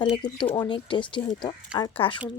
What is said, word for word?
তাহলে কিন্তু অনেক টেস্টি হতো। আর কাসুন